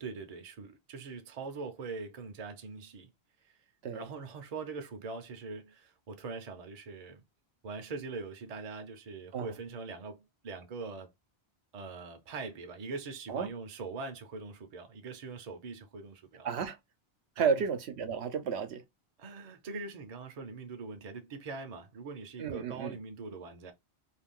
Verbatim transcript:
对对对，鼠就是操作会更加精细。然对。后然后说到这个鼠标，其实我突然想到就是玩射击类游戏，大家就是会嗯。分成两个两个，呃，派别吧。一个是喜欢哦？用手腕去挥动鼠标，一个是用手臂去挥动鼠标。啊？还有这种区别的？我还真不了解。这个就是你刚刚说灵敏度的问题啊，就 DPI 嘛。如果你是一嗯个高灵嗯嗯。敏度的玩家